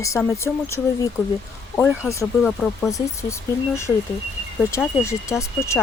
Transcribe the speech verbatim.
Саме цьому чоловікові Ольга зробила пропозицію спільно жити, почати життя спочатку.